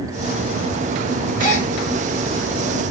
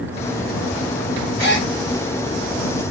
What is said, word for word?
(no speech)